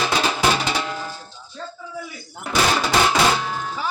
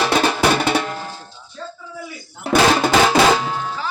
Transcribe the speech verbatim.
ಕ್ಷೇತ್ರದಲ್ಲಿ